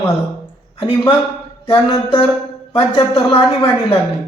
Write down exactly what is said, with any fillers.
मला आणि मग त्यानंतर पंच्याहत्तरला आणीबाणी लागली.